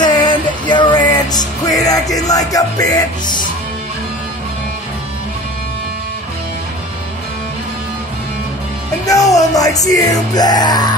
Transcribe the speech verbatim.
And you're rich. Quit acting like a bitch. And no one likes you. Blah.